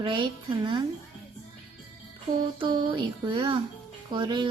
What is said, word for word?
그레이프는 포도이고요. 이거를